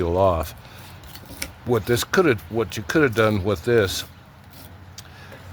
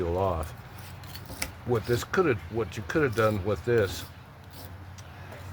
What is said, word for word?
peel off. What this could have, what you could have done with this